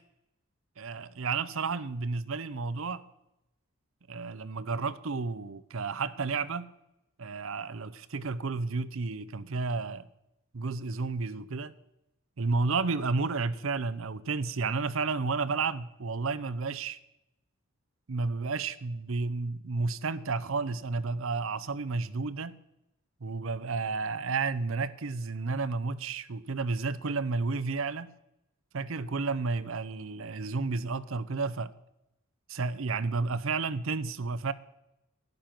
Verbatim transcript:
آه، يعني انا بصراحه بالنسبه لي الموضوع آه، لما جربته كحتى لعبه، آه، لو تفتكر كول اوف ديوتي كان فيها جزء زومبيز وكده، الموضوع بيبقى مرعب فعلا او تنس. يعني انا فعلا وانا بلعب والله ما بقاش ما ببقاش ب- مستمتع خالص، انا ببقى اعصابي مشدودة، وببقى قاعد مركز ان انا ما اموتش وكده، بالذات كل لما الويف يعلى. فاكر كل لما يبقى ال- الزومبيز اكتر وكده، ف س- يعني ببقى فعلا تنس وببقى فعلا